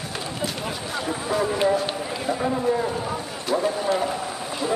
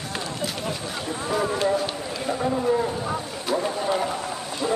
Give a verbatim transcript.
中野和田島